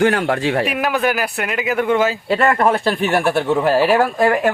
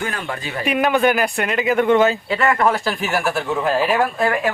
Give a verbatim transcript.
দুই নাম্বার জি ভাই। তিন নাম্বার যেটা আসছেন এটা কি এদের গরু ভাই? এটা একটা হলস্টাইন ফ্রিজিয়ান জাতের গরু ভাই। এটা এবং